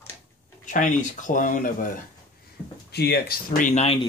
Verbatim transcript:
Chinese clone of a G X three ninety